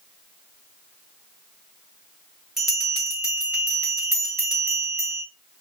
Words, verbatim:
(no speech)